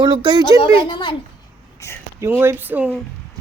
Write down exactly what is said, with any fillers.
Tulog kayo dyan, be. Yung wipes, oh.